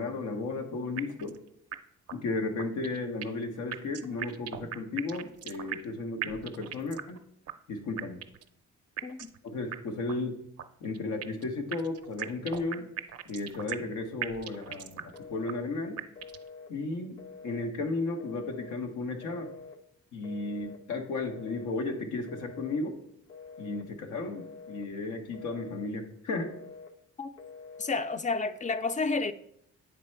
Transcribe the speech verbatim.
la boda, todo listo, y que de repente la novia dice, ¿sabes qué? No me puedo casar contigo, eh, estoy haciendo con otra persona, discúlpame. Entonces, pues él, entre la tristeza y todo, pues agarra un camión y se va de regreso a, a su pueblo en Arenal, y en el camino pues va platicando con una chava, y tal cual le dijo, oye, ¿te quieres casar conmigo? Y se casaron, y he aquí toda mi familia. O sea, o sea la, la cosa es hereditaria.